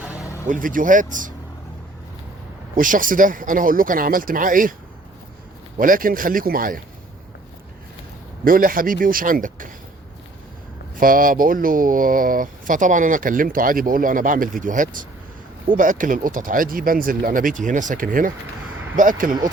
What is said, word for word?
والفيديوهات. والشخص ده انا هقول لكم انا عملت معاه ايه، ولكن خليكم معايا. بيقول لي يا حبيبي وش عندك؟ فبقول له، فطبعا انا كلمته عادي، بقول له انا بعمل فيديوهات وباكل القطط عادي، بنزل انا بيتي هنا، ساكن هنا، باكل القطط